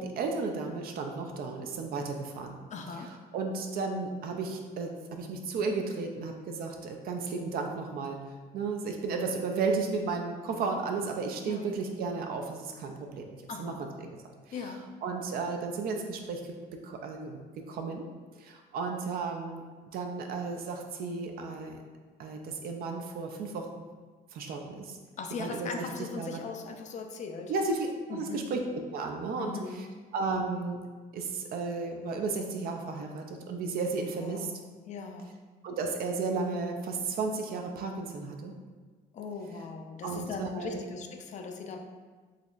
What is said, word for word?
Die ältere Dame stand noch da und ist dann weitergefahren. Aha. Und dann habe ich, äh, hab ich mich zu ihr getreten und habe gesagt, äh, ganz lieben Dank nochmal. Ne? Also ich bin etwas überwältigt mit meinem Koffer und alles, aber ich stehe wirklich gerne auf, das ist kein Problem. Ich habe es nochmal zu ihr gesagt. Ja. Und äh, dann sind wir ins Gespräch ge äh, gekommen und ähm, dann äh, sagt sie, äh, äh, dass ihr Mann vor fünf Wochen verstorben ist. Ach, sie hat das einfach so von sich aus einfach so erzählt? Ja, sie fing das Gespräch mit mir an. Ne? Und ähm, ist, äh, war über sechzig Jahre verheiratet und wie sehr sie ihn vermisst. Ja. Und dass er sehr lange, fast zwanzig Jahre Parkinson hatte. Oh wow, das und, ist dann ein richtiges Schicksal, dass sie da